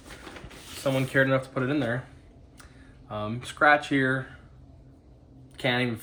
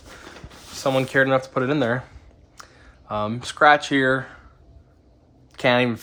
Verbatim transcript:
someone cared enough to put it in there. Um, scratch here. Can't even